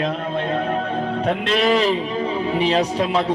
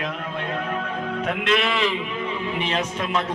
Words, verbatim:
తండ్రి నీ హస్తం మాకు